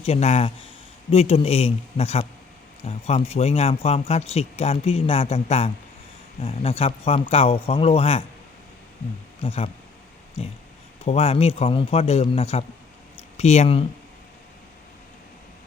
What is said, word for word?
พิจารณาด้วยตนเองนะครับความสวยงามความคลาสสิกการพิจารณาต่างๆนะครับความเก่าของโลหะนะครับเนี่ยเพราะว่ามีดของหลวงพ่อเดิมนะครับเพียง